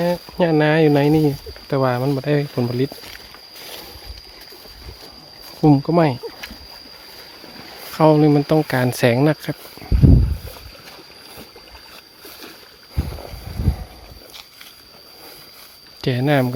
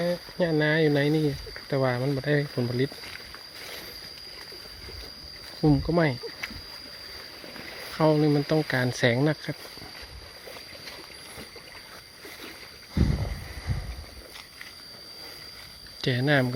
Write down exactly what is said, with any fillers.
เนี่ยนาอยู่ในนี่แต่ว่ามันไม่ได้ผลผลิตคุมก็ไม่เข้านี่มันต้องการแสงนักครับเจอหน้า